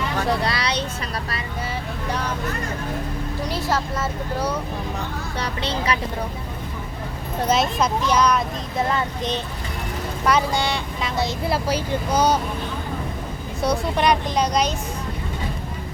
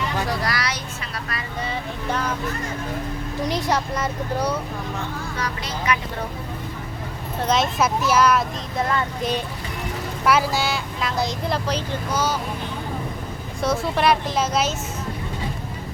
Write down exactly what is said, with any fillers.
இங்க गाइस அங்க பாருங்க எல்லா துணி ஷாப்லாம் இருக்கு bro. ஆமா. சோ அப்படியே காட்டு bro. சோ गाइस சத்யா அது இதெல்லாம் இருக்கு. பாருங்க நாங்க இதுல போயிட்டு இருக்கோம். சோ சூப்பரா இருக்குல்ல गाइस.